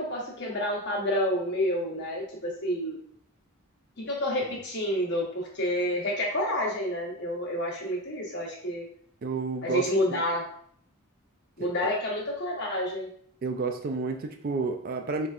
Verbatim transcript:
eu posso quebrar um padrão meu, né? Tipo assim, o que, que eu tô repetindo? Porque requer coragem, né? Eu, eu acho muito isso. Eu acho que eu a gosto... gente mudar, mudar requer muita coragem. Eu gosto muito, tipo, uh, pra mim,